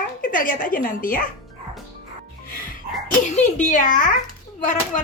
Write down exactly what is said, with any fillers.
Kita lihat aja nanti ya. Ini dia barang-barang